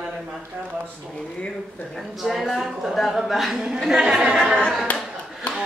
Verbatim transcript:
למטה, באסטרולוגיה. אנג'לה, תודה רבה.